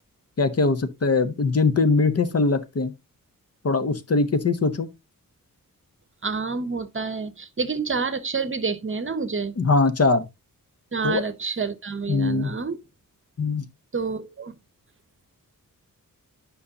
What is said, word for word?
क्या क्या हो सकता है जिन पे मीठे फल लगते हैं? थोड़ा उस तरीके से ही सोचो। आम होता है, लेकिन चार अक्षर भी देखने हैं ना मुझे। हाँ, चार। तो चार अक्षर का मेरा हम्म, नाम। हम्म, तो